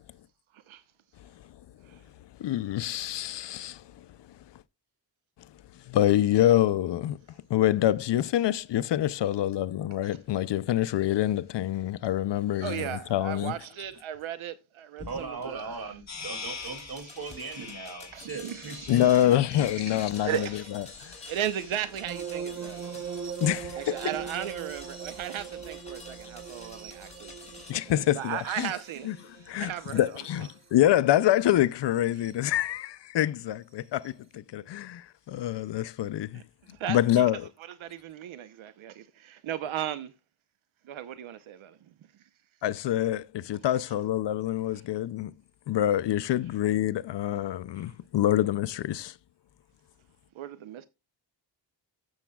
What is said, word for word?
But yo, wait, Dubs, you finished you finished Solo Leveling, right? Like you finished reading the thing. I remember. Oh you yeah, telling I watched me. it. I read it. I read hold some on, of it. Hold on, don't don't don't don't spoil the ending now. Shit. No, no, I'm not gonna do that. It ends exactly how you think it does. I don't. I don't even remember. Like I'd have to think for a second how Solo Leveling actually. I, I have seen it. I have read that, it. Yeah, that's actually crazy. That's exactly how you think it. Uh, that's funny. That's but no. Just, what does that even mean exactly? How do you think? No, but um, go ahead. What do you want to say about it? I said if you thought Solo Leveling was good, bro, you should read um Lord of the Mysteries. Lord of the Mysteries.